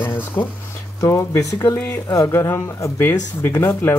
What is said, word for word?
हैं इसको। तो बेसिकली अगर हम बेस बिगनर लेवल